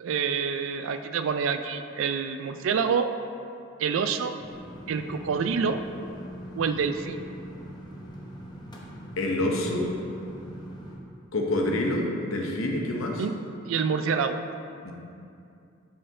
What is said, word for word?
Eh, aquí te pone aquí el murciélago, el oso, el cocodrilo o el delfín. El oso, cocodrilo, delfín y qué más. ¿Sí? Y el murciélago.